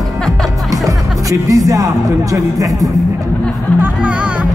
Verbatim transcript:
C'est bizarre comme Johnny Depp.